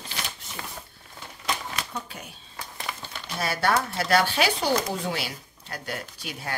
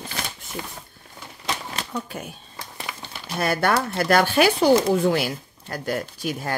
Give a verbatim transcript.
اوكي هذا هذا رخيص وزوين هذا التيد هذا.